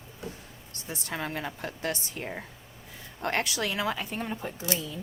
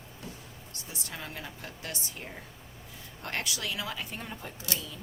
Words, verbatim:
So this time I'm going to put this here. Oh, actually, you know what? I think I'm going to put green.